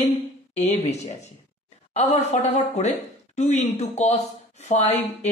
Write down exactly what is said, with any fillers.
এ বেঁচে আছে। আবার ফটাফট করে টু ইন্টু কস ফাইভ